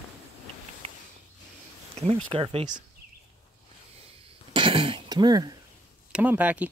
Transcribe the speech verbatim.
Come here, Scarface. Come here. Come on, Packy.